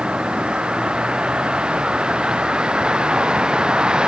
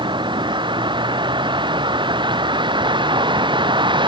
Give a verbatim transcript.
(no speech)